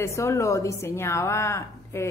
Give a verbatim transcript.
Eso lo diseñaba